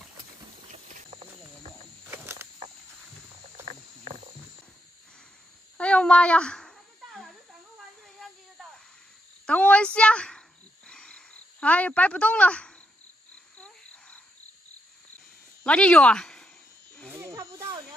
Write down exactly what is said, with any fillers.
哎呦妈呀！等我一下！哎呀，摆不动了。哪里有啊？